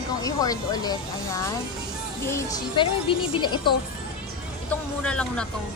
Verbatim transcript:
Kung i-hoard ulit, ayan. D H E. Pero may binibili ito. Itong mura lang na to.